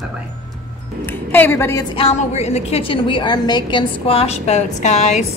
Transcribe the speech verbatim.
Bye-bye. Hey everybody, it's Alma. We're in the kitchen. We are making squash boats, guys.